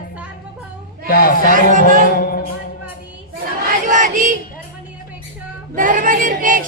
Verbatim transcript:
त्या सार्वभौम समाजवादी समाजवादी धर्मनिरपेक्ष धर्मनिरपेक्ष